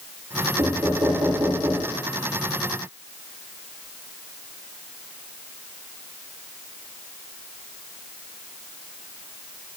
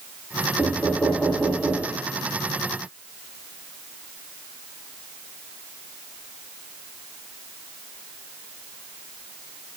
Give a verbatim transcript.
(no speech)